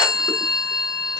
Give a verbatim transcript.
(no speech)